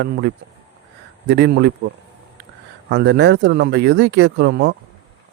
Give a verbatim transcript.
கண் முழிப்போம், திடீர்னு முழிப்பு வரும். அந்த நேரத்தில் நம்ம எது கேட்குறோமோ